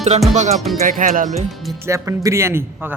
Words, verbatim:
मित्रांनो बघा आपण काय खायला आलोय, घेतली आपण बिर्याणी बघा.